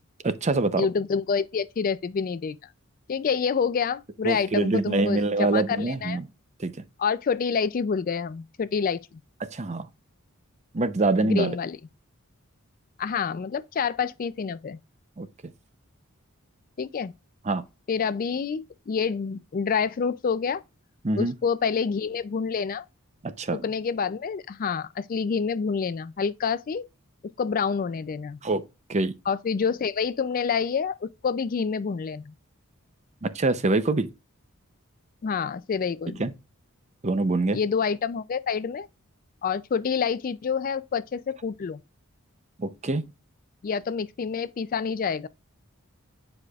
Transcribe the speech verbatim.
अच्छा सा बताओ। यूट्यूब तुमको इतनी अच्छी रेसिपी नहीं देगा। ठीक है, ये हो गया, पूरे वो आइटम को क्रेडिट नहीं तुमको मिलने वाला जमा कर तुम्हें, लेना है। हाँ। ठीक है। और छोटी इलायची भूल गए हम, छोटी इलायची, अच्छा हाँ, बट ज्यादा नहीं ग्रीन डाले। वाली। हाँ मतलब चार पांच पीस इनफ है। ओके। ठीक है। हाँ। फिर अभी ये ड्राई फ्रूट्स हो गया, हम्म हम्म, उसको पहले घी में भून लेना। अच्छा। सूखने के बाद में, हाँ असली घी में भून लेना, हल्का सी उसको ब्राउन होने देना। ओके। और फिर जो सेवई तुमने लाई है उसको भी घी में भून लेना। अच्छा, सेवई को भी। हाँ सेवई को ठीक भी। है, दोनों भुन गए। ये दो आइटम हो गए साइड में। और छोटी इलायची जो है उसको अच्छे से कूट लो, ओके। या तो मिक्सी में पीसा नहीं जाएगा।